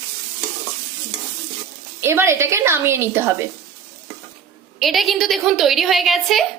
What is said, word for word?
এবার এটাকে নামিয়ে নিতে হবে। এটা কিন্তু দেখুন তৈরি হয়ে গেছে।